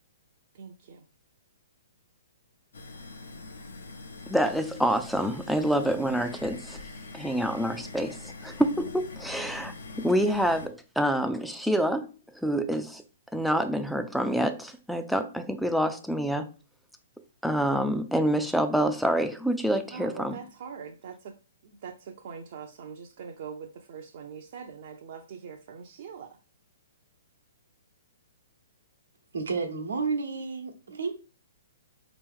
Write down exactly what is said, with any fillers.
Thank you. That is awesome. I love it when our kids hang out in our space. We have um, Sheila, who is not been heard from yet. I thought I think we lost Mia um, and Michelle Belisari. Who would you like to hear from? That's hard. That's a that's a coin toss. So I'm just going to go with the first one you said, and I'd love to hear from Sheila. Good morning. Thank